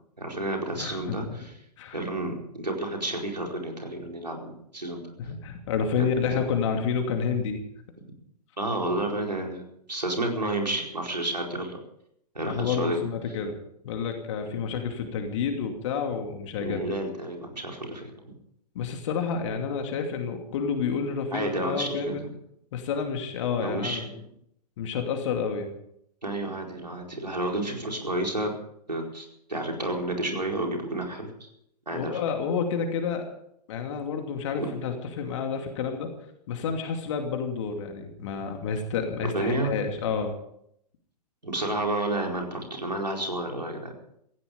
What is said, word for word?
Arranca la sezonda كان جاب لها شريك الرنية تقريبا يلعب السيزون ده. رافينيا اللي احنا كنا عارفينه كان هندي. اه والله راجع يعني، بس سمعت انه هيمشي، معرفش الاشاعات دي ولا لا. هيروح انا برضه السعودية. سمعت كده، بيقول لك في مشاكل في التجديد وبتاع ومش هيجدد. الهلال تقريبا، مش عارف ولا فين. بس الصراحة يعني أنا شايف إنه كله بيقول عادي رافينيا اه أه ماشي. جامد، بس أنا مش أه لو يعني أنا مشي مش هتأثر أوي. ايوه عادي، لا عادي، لا لو جاب فيه فلوس كويسة ت- تعرف تقرب من النادي شوية ويجيبوا جناح حلو، عادي على وهو فكرة. وهو كده كده. يعني أنا برضه مش عارف أنت هتتفق معايا ولا لا في الكلام ده، بس أنا مش حاسس لاعب بالون دور يعني، ما ما, يست... ما رافينيا يستحقهاش أه. بصراحة بقى ولا يامال برضه، يامال عيل صغير أوي يا جدعان.